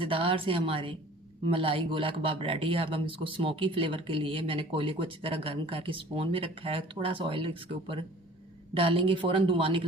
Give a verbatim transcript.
मज़ेदार से हमारे मलाई गोला कबाब रेडी है। अब हम इसको स्मोकी फ्लेवर के लिए मैंने कोयले को अच्छी तरह गर्म करके स्पून में रखा है। थोड़ा सा ऑयल इसके ऊपर डालेंगे, फ़ौरन धुआं निकल